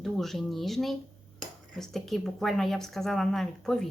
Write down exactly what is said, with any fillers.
дуже ніжний. Ось такий, буквально, я б сказала, навіть повітряний.